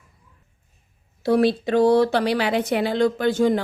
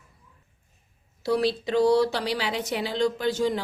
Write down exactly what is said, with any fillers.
તો મિત્રો તમે મારા ચેનલ ઉપર જો